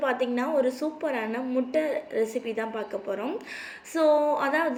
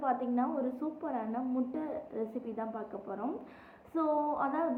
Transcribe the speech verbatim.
பார்த்திங்கன்னா ஒரு சூப்பரான முட்டை ரெசிபி தான் பார்க்க போகிறோம். ஸோ அதாவது